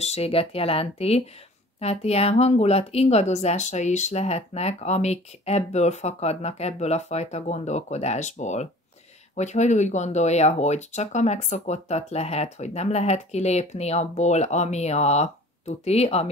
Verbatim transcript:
közösséget jelenti. Tehát ilyen hangulat ingadozásai is lehetnek, amik ebből fakadnak, ebből a fajta gondolkodásból. Hogy hogy úgy gondolja, hogy csak a megszokottat lehet, hogy nem lehet kilépni abból, ami a tuti, ami